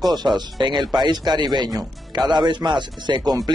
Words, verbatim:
cosas en el país caribeño cada vez más se complican.